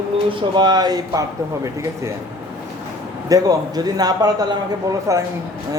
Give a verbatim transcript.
সবাই পারতে হবে, ঠিক আছে? দেখো যদি না পারো তাহলে আমাকে বলো স্যার, আমি